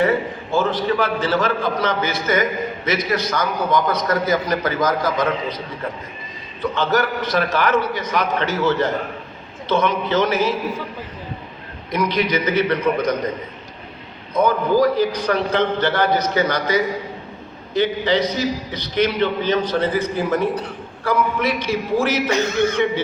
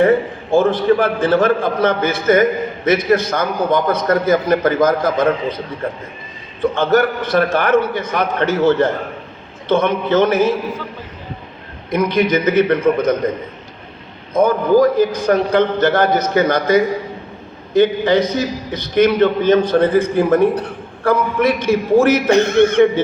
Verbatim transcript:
और उसके बाद दिन भर अपना बेचते हैं, बेच के शाम को वापस करके अपने परिवार का भरण पोषण भी करते हैं। तो अगर सरकार उनके साथ खड़ी हो जाए तो हम क्यों नहीं इनकी ज़िंदगी बिल्कुल बदल देंगे। और वो एक संकल्प जगह जिसके नाते एक ऐसी स्कीम जो पीएम स्वनिधि स्कीम बनी, कंप्लीटली पूरी तरीके से